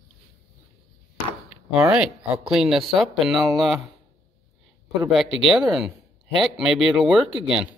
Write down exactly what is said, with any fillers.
Alright, I'll clean this up and I'll uh, put it back together, and heck, maybe it'll work again.